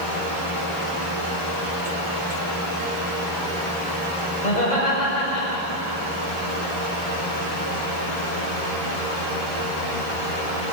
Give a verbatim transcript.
(no speech)